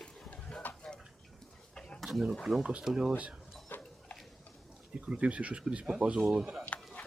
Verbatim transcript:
Наверно, пленка вставлялась. І крутився, щось кудись показувало.